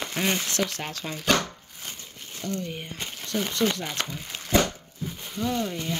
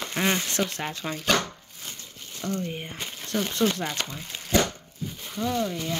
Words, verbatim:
Uh, so satisfying. Oh yeah, so so satisfying. Oh yeah.